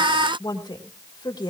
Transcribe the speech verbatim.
One thing, forgive.